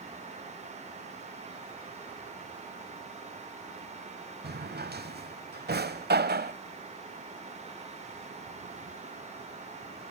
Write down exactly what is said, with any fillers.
(no speech)